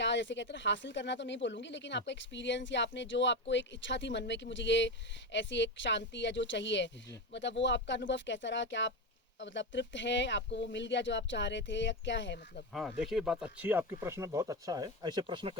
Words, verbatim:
या जैसे कहते हैं ना हासिल करना तो नहीं बोलूँगी, लेकिन आपका एक्सपीरियंस या आपने जो आपको एक इच्छा थी मन में कि मुझे ये ऐसी एक शांति या जो चाहिए, मतलब वो आपका अनुभव कैसा रहा? क्या आप मतलब तृप्त है, आपको वो मिल गया जो आप चाह रहे थे, या क्या है मतलब? हाँ देखिए, बात अच्छी है आपकी, प्रश्न बहुत अच्छा है, ऐसे प्रश्न